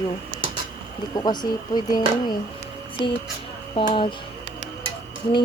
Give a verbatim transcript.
Hindi ko kasi pwedeng ano eh. Kasi pag